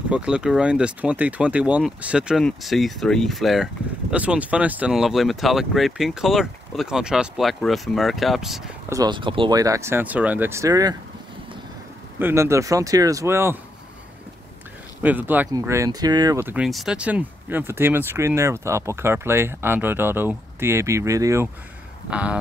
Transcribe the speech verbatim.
Quick look around this twenty twenty-one Citroen C three Flare. This one's finished in a lovely metallic grey paint colour with a contrast black roof and mirror caps, as well as a couple of white accents around the exterior. Moving into the front here as well, we have the black and grey interior with the green stitching, your infotainment screen there with the Apple CarPlay, Android Auto, D A B radio, and